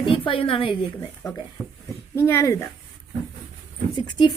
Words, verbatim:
Thirty five എന്നാണ് എഴുതിയേക്കുന്നത്. Okay, ഇനി ഞാൻ എഴുതാം സിക്സ്റ്റി